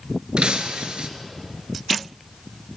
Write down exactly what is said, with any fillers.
(no speech)